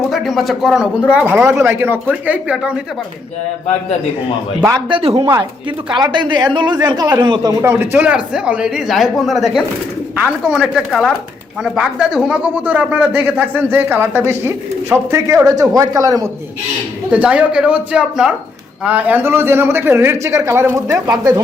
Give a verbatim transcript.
ডিম বাচ্চা করানো। বন্ধুরা ভালো লাগলে বাইকে নক করি, এই পেয়ারটাও নিতে পারবেন। বাগদাদি হুমা ভাই, বাগদাদি হুমায়, কিন্তু কালারটা কিন্তু অ্যান্ডালুজিয়ান কালারের মতো মোটামুটি চলে আসছে অলরেডি। যাই হোক বন্ধুরা দেখেন আনকমন একটা কালার, মানে বাগদাদি হুমা কবুতর আপনারা দেখে থাকছেন যে কালারটা বেশি সব থেকে, ওটা হচ্ছে হোয়াইট কালারের মধ্যে। তো যাই হোক এটা হচ্ছে আপনার অ্যান্ডালুজিয়ানের মধ্যে একটা রেড চেকার কালারের মধ্যে বাগদাদি